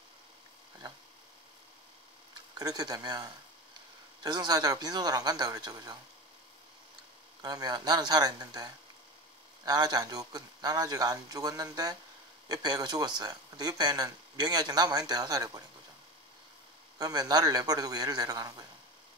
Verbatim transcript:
그죠? 그렇게 되면 저승사자가 빈손으로 안 간다 그랬죠. 그죠? 그러면 나는 살아있는데 난 아직 안 죽었거든. 난 아직 안 죽었는데 옆에 애가 죽었어요. 근데 옆에 애는 명이 아직 남아있는데 자살해버린 거죠. 그러면 나를 내버려두고 얘를 데려가는 거예요.